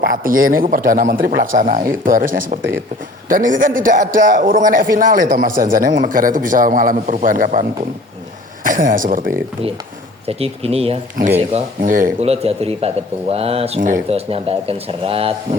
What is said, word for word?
Patie ini Perdana Menteri pelaksana itu harusnya seperti itu. Dan ini kan tidak ada urungan finale toh Mas Janjan, yang negara itu bisa mengalami perubahan kapanpun. Hmm. Seperti itu. Iya. Jadi begini ya, Mas Eko. Kulo diaturi Pak Ketua, supados nyampaikan serat